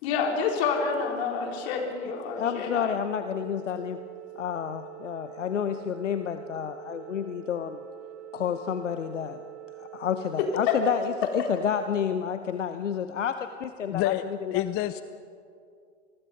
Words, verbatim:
Yeah, just show. No, no, no. I'll share it with you. I'll I'm share sorry, I'm not going to use that name. Uh, uh, I know it's your name, but uh, I really don't call somebody that Al Shaddai. Al Shaddai is a, it's a God name. I cannot use it. As a Christian that I believe in that. If there's